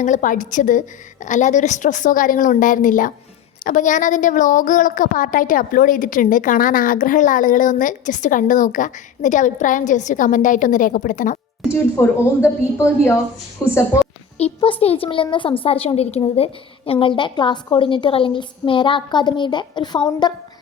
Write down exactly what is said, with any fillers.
ഞങ്ങൾ പഠിച്ചത്. അല്ലാതെ ഒരു സ്ട്രെസ്സോ കാര്യങ്ങളോ ഉണ്ടായിരുന്നില്ല. അപ്പോൾ ഞാനതിൻ്റെ വ്ളോഗുകളൊക്കെ പാർട്ടായിട്ട് അപ്ലോഡ് ചെയ്തിട്ടുണ്ട്. കാണാൻ ആഗ്രഹമുള്ള ആളുകൾ ഒന്ന് ജസ്റ്റ് കണ്ടു നോക്കുക. എന്നിട്ട് അഭിപ്രായം ജസ്റ്റ് കമൻ്റായിട്ടൊന്ന് രേഖപ്പെടുത്തണം. ഇപ്പോൾ സ്റ്റേജിൽ നിന്ന് സംസാരിച്ചുകൊണ്ടിരിക്കുന്നത് ഞങ്ങളുടെ ക്ലാസ് കോർഡിനേറ്റർ അല്ലെങ്കിൽ സ്മേര അക്കാദമിയുടെ ഒരു ഫൗണ്ടർ